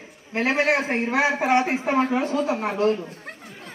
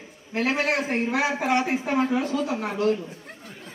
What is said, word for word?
మెల్లమెల్లగా ఇరవై ఆరు తర్వాత ఇస్తామంటున్నారు, చూద్దాం నాలుగు రోజులు.